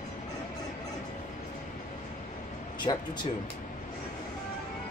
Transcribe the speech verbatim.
Chapter two.